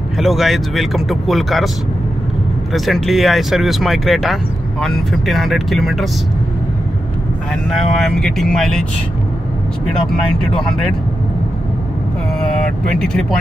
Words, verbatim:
Hello guys, welcome to Cool Cars. Recently I serviced my Creta on fifteen hundred kilometers and now I am getting mileage speed of ninety to one hundred, uh, twenty-three point